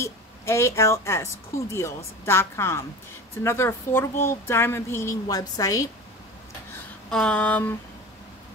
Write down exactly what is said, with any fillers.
A L S, cool deals dot com. It's another affordable diamond painting website. Um,